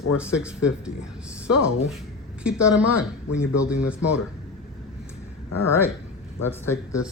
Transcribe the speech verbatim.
or six fifty. So keep that in mind when you're building this motor. All right, let's take this